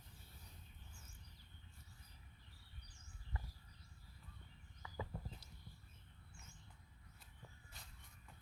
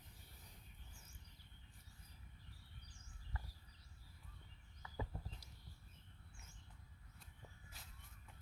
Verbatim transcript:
(no speech)